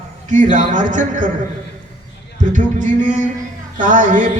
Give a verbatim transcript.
कि रामार्चन करो। पृथुक जी ने कहा, हे